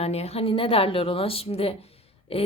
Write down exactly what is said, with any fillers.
Yani hani ne derler ona şimdi,